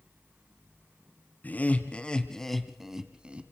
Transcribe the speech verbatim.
(no speech)